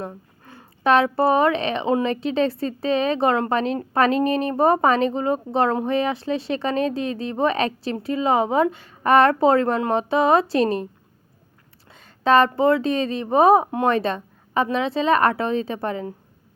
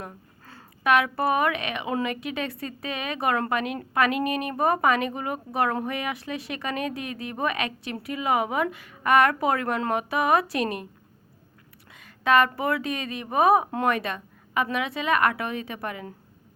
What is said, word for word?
তারপর অন্য একটি ডেক্সিতে গরম পানি পানি নিয়ে নিব। পানিগুলো গরম হয়ে আসলে সেখানে দিয়ে দিব এক চিমটি লবণ আর পরিমাণ মতো চিনি। তারপর দিয়ে দিব ময়দা, আপনারা চাইলে আটাও দিতে পারেন।